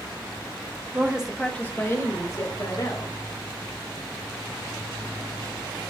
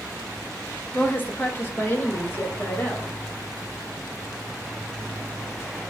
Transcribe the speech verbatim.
Nor has the practice by any means yet died out.